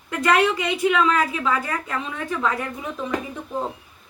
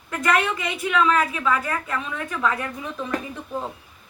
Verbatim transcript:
তো যাই হোক, এই ছিল আমার আজকে বাজার। কেমন হয়েছে বাজারগুলো তোমরা কিন্তু